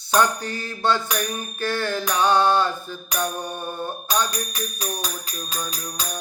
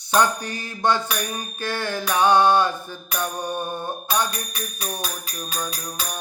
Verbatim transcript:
सती बसई के लास तव अधिक सोच मन